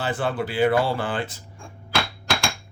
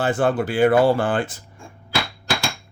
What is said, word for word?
I'm going to be here all night.